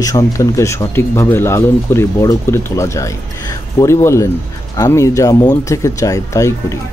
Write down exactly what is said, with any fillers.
সন্তানকে সঠিকভাবে লালন করে বড় করে তোলা যায়। পরি বললেন, আমি যা মন থেকে চাই তাই করি।